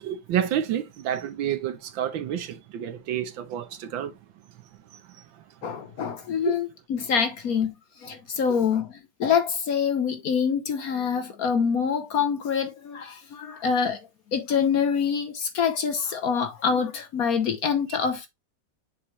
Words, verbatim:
Definitely, that would be a good scouting mission to get a taste of what's to come. Mhm, exactly. So let's say we aim to have a more concrete uh, itinerary sketches or out by the end of